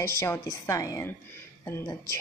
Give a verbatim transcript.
show design and